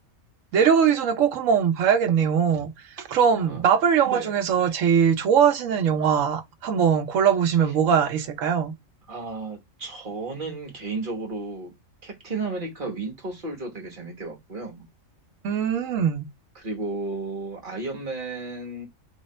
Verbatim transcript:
내려가기 전에 꼭 한번 봐야겠네요. 그럼 어, 마블 영화 네. 중에서 제일 좋아하시는 영화 한번 골라보시면 뭐가 있을까요? 아, 저는 개인적으로 캡틴 아메리카 윈터 솔저 되게 재밌게 봤고요. 음, 그리고 아이언맨